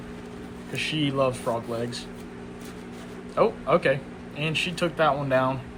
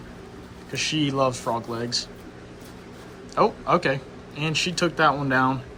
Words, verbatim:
Because she loves frog legs. Oh, okay. And she took that one down.